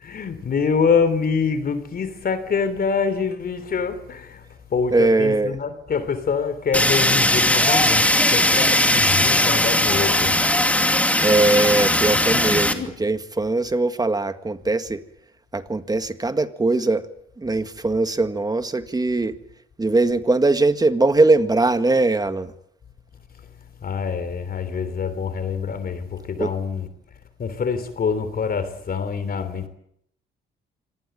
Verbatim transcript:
Meu amigo, que sacanagem, bicho. Pô, já É, pensando que a pessoa quer reviver com a saudade do outro. é, pior que é mesmo, porque a infância, eu vou falar, acontece, acontece cada coisa na infância nossa que de vez em quando a gente é bom relembrar, né, Alan? Ah, é. Às vezes é bom relembrar mesmo, porque dá um, um frescor no coração e na mente.